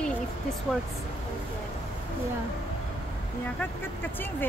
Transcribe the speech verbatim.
if this works. Okay. Yeah. Yeah, cut, cut, cut,